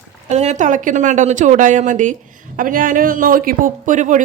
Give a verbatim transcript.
അതിങ്ങനെ തിളയ്ക്കൊന്നും വേണ്ട, ഒന്ന് ചൂടായാൽ മതി. അപ്പം ഞാൻ നോക്കിയപ്പോൾ ഉപ്പൊരു പൊടി